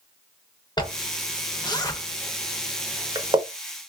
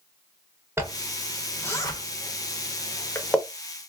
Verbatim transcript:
(no speech)